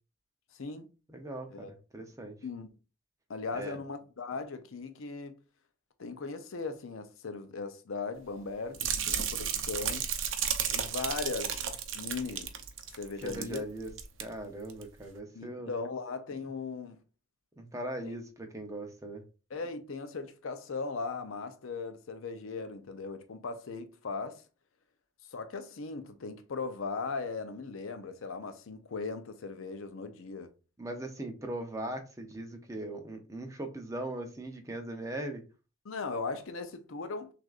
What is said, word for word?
Sim, Legal, cara. Interessante. sim. Aliás, é É, numa cidade aqui que tem que conhecer, assim, essa, cer- essa cidade, Bamberg, que tem uma produção, tem várias mini cervejarias. cervejarias. Caramba, cara. Vai ser um, Então lá tem um, um tem, paraíso pra quem gosta, né? é, e tem a certificação lá, Master Cervejeiro, entendeu? É tipo um passeio que tu faz. Só que assim, tu tem que provar, é, não me lembro, sei lá, umas cinquenta cervejas no dia. Mas assim, provar que você diz o quê? Um, um chopzão assim de quinhentos mililitros? Não, eu acho que nesse tour é um